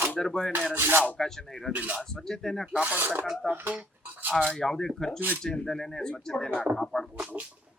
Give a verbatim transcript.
ಸಂದರ್ಭ ಇರೋದಿಲ್ಲ, ಅವಕಾಶನೇ ಇರೋದಿಲ್ಲ. ಸ್ವಚ್ಛತೆಯನ್ನ ಕಾಪಾಡ್ತಕ್ಕಂಥದ್ದು ಯಾವುದೇ ಖರ್ಚು ವೆಚ್ಚ ಇಲ್ದಲೇನೆ ಸ್ವಚ್ಛತೆಯನ್ನ ಕಾಪಾಡ್ಬೋದು.